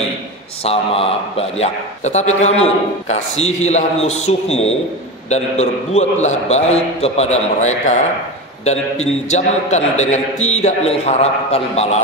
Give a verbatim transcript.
sama banyak. Tetapi kamu, kasihilah musuhmu dan berbuatlah baik kepada mereka, dan pinjamkan dengan tidak mengharapkan balasan.